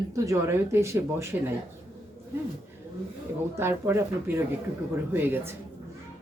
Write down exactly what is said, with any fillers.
কিন্তু জরায়ুতে এসে বসে নাই, হ্যাঁ, এবং তারপরে আপনার পিরিয়ড একটু একটু করে হয়ে গেছে।